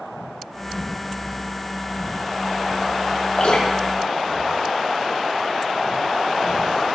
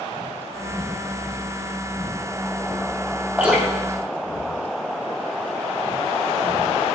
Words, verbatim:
(no speech)